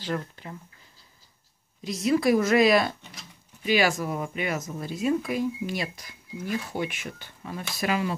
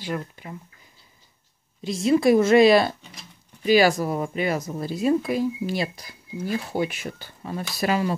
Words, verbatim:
Уже вот прям резинкой уже я привязывала, привязывала резинкой. Нет, не хочет. Она все равно